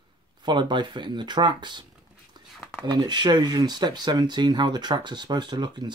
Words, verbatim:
followed by fitting the tracks. And then it shows you in step seventeen how the tracks are supposed to look in